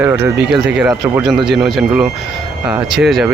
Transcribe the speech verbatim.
অর্থাৎ বিকেল থেকে রাত্র পর্যন্ত যে নৌযানগুলো ছেড়ে যাবে